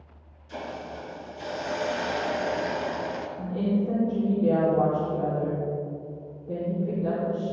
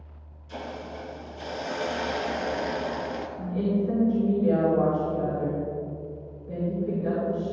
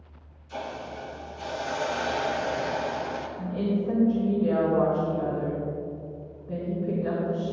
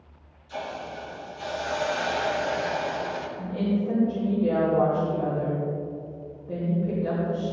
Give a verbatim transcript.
An infant dreamed they are watching another. Then he picked up the